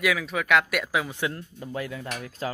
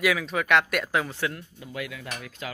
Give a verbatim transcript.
dương đừng thôi cá tệ từ một xin đầm bay đang đào cái